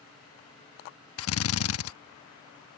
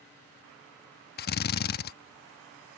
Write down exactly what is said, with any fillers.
(no speech)